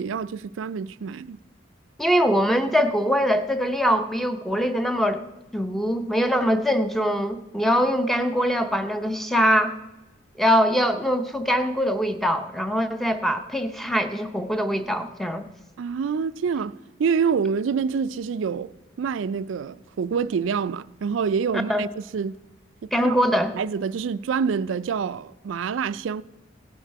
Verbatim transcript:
也要就是专门去买。因为我们在国外的这个料没有国内的那么足，没有那么正宗。你要用干锅料把那个虾，要要弄出干锅的味道，然后再把配菜就是火锅的味道这样子。啊，这样，因为因为我们这边就是其实有卖那个火锅底料嘛，然后也有卖就是干锅的牌子的，就是专门的叫麻辣香。